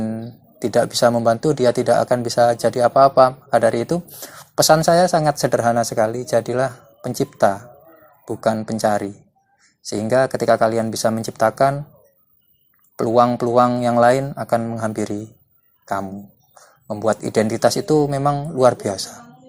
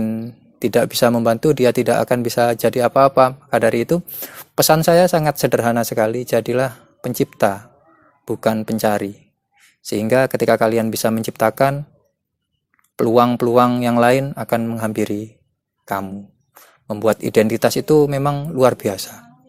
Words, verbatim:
tidak bisa membantu, dia tidak akan bisa jadi apa-apa. Maka dari itu pesan saya sangat sederhana sekali, jadilah pencipta, bukan pencari. Sehingga ketika kalian bisa menciptakan, peluang-peluang yang lain akan menghampiri kamu. Membuat identitas itu memang luar biasa.